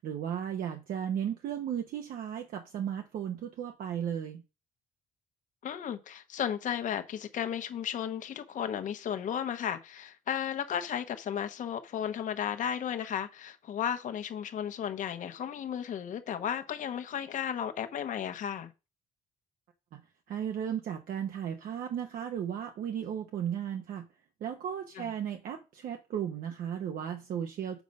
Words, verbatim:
หรือว่าอยากจะเน้นเครื่องมือที่ใช้กับสมาร์ทโฟนทั่วๆไปเลย อืมสนใจแบบกิจกรรมในชุมชนที่ทุกคนอ่ะมีส่วนร่วมอะค่ะเอ่อแล้วก็ใช้กับสมาร์ทโฟนธรรมดาได้ด้วยนะคะเพราะว่าคนในชุมชนส่วนใหญ่เนี่ยเขามีมือถือแต่ว่าก็ยังไม่ค่อยกล้าลองแอปใหม่ๆอะค่ะให้เริ่มจากการถ่ายภาพนะคะหรือว่าวิดีโอผลงานค่ะแล้วก็แชร์ในค่ะแอปแชทกลุ่มนะคะหรือว่าโซเชียล